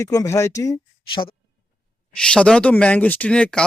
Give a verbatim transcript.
ব্যতিক্রম ভ্যারাইটি। সাধারণত ম্যাঙ্গোস্টিনের